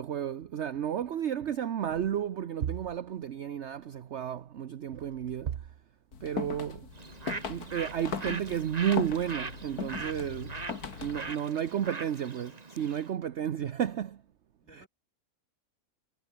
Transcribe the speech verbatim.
juegos. O sea, no considero que sea malo porque no tengo mala puntería ni nada, pues he jugado mucho tiempo de mi vida. Pero eh, hay gente que es muy buena, entonces no, no, no hay competencia, pues. Sí, no hay competencia.